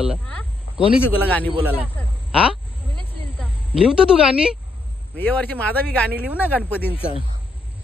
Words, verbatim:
कोणी शिकवलं गाणी बोलायला? हा लिहतो तू गाणी? मी या वर्षी माझा बी गाणी लिहू ना गणपतींचा.